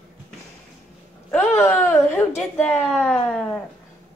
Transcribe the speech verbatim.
Oh, who did that?